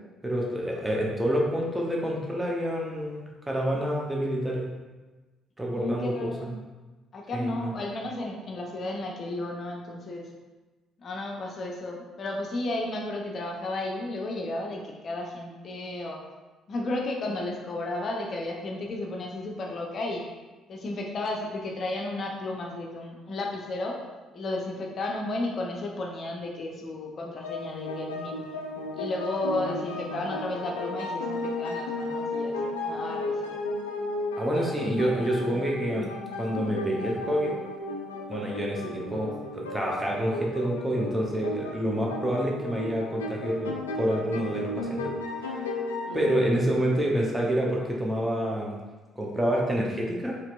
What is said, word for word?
Pero esto- eh, eh, en todos los puntos de control habían caravanas de militares Oh, qué resguardando cosas. raro. Acá Sí, no, o no. al menos en, en la ciudad en la que vivo, ¿no? Entonces, no, no me pasó eso. Pero pues sí, ahí me acuerdo que trabajaba ahí, luego llegaba de que cada gente, o me acuerdo que cuando les cobraba, de que había gente que se ponía así súper loca y desinfectaba así, de que traían una pluma, así de que un, un lapicero, y lo desinfectaban un buen y con ese ponían de que su contraseña de Get M I P. Y luego desinfectaban otra vez la pluma y se desinfectaban las manos y así. Me daba risa. Ah, bueno, sí, yo, yo supongo que cuando me pegué el COVID, bueno, yo en ese tiempo trabajaba con gente con COVID, entonces lo más probable es que me haya contagiado por, por alguno de los pacientes. Pero en ese momento yo pensaba que era porque tomaba, compraba esta energética